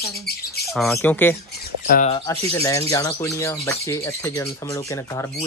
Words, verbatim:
हाँ क्योंकि असी तो लैन जाना कोई नहीं, बच्चे इत्थे जन समझ लो कि घर बूहे